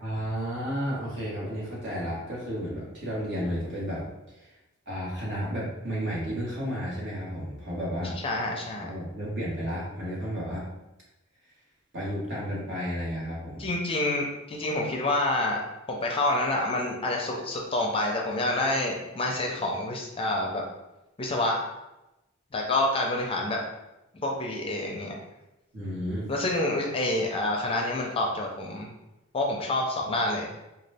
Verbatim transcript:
อาโอเคครับอันนี้เข้าใจแล้วก็คือเหมือนแบบที่เราเรียนมันจะเป็นแบบอ่าคณะแบบใหม่ๆที่เพิ่งเข้ามาใช่ไหมครับผมเพราะแบบว่าใช่ใช่เราแบบเริ่มเปลี่ยนไปแล้วมันก็ต้องแบบว่าประยุกต์ตามกันไปอะไรอย่างเงี้ยครับผมจริงๆจริงๆผมคิดว่าผมไปเข้าอันนั้นอ่ะมันอาจจะสุดสุดโต่งไปแต่ผมอยากได้ mindset ของวิศอ่าแบบวิศวะแต่ก็การบริหารแบบพวก บี บี เอ ออย่างเงี้ยอืมแล้วซึ่งไออ่าคณะนี้มันตอบโจทย์ผมเพราะผมชอบสองด้านเลย